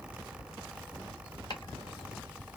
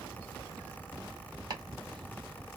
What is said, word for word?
(no speech)